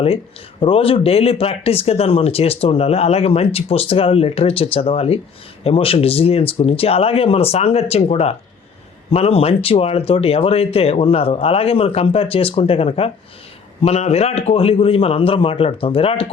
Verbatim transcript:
రోజు డైలీ ప్రాక్టీస్గా దాన్ని మనం చేస్తూ ఉండాలి. అలాగే మంచి పుస్తకాలు, లిటరేచర్ చదవాలి ఎమోషన్ రెసిలియన్స్ గురించి. అలాగే మన సాంగత్యం కూడా మనం మంచి వాళ్ళతోటి ఎవరైతే ఉన్నారో, అలాగే మనం కంపేర్ చేసుకుంటే కనుక మన విరాట్ కోహ్లీ గురించి మనం అందరం మాట్లాడుతాం. విరాట్